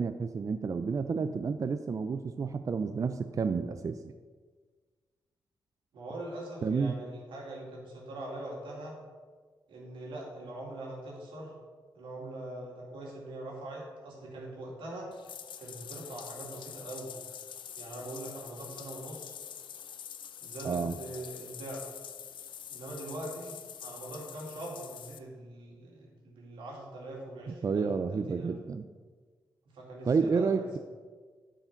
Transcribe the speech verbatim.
بحيث ان انت لو الدنيا طلعت تبقى انت لسه موجود في السوق حتى لو مش بنفس الكم الاساسي. ما هو للأسف فاهمني؟ يعني الحاجة اللي كانت مسيطرة عليه وقتها إن لأ العملة هتخسر. العملة ده كويس إن هي رفعت، أصل كانت وقتها كانت بترفع حاجات بسيطة قوي. يعني أنا بقول لك على مدار سنة ونص زادت اه آه، الضعف. إنما دلوقتي على مدار كام شهر بتزيد ال- بالعشرة آلاف وبالعشرين بطريقه آلاف رهيبه وبالتلاتين ألف. جدا. فكان طيب ايه الثقة رايك؟